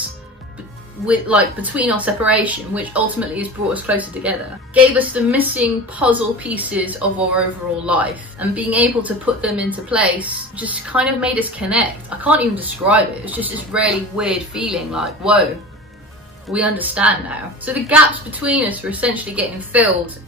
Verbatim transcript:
with like between our separation, which ultimately has brought us closer together, gave us the missing puzzle pieces of our overall life, and being able to put them into place just kind of made us connect. I can't even describe it. It's just this really weird feeling like, whoa, we understand now. So the gaps between us were essentially getting filled